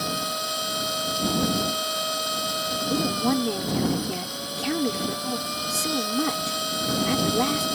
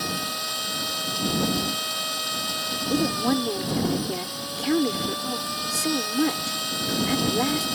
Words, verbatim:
Even one man counted here counted for all so much. At the last